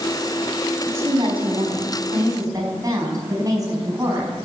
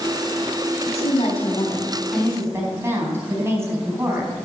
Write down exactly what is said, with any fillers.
Two men and a woman claim to have been found in the basement in Cork.